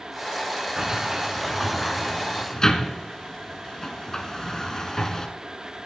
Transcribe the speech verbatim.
(no speech)